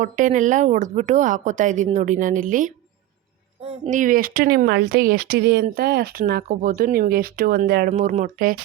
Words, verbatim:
ಮೊಟ್ಟೆನೆಲ್ಲ ಒಡೆದ್ಬಿಟ್ಟು ಹಾಕೋತಾ ಇದ್ದೀನಿ ನೋಡಿ ನಾನಿಲ್ಲಿ. ನೀವು ಎಷ್ಟು ನಿಮ್ಮ ಅಳತೆಗೆ ಎಷ್ಟಿದೆ ಅಂತ ಅಷ್ಟನ್ನು ಹಾಕೋಬೋದು. ನಿಮ್ಗೆ ಎಷ್ಟು ಒಂದೆರಡು ಮೂರು ಮೊಟ್ಟೆ